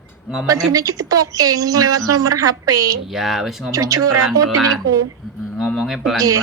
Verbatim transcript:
ngomongnya iki dipoking lewat nomor H P. Iya, wis ngomongnya pelan-pelan. Ngomongnya pelan-pelan.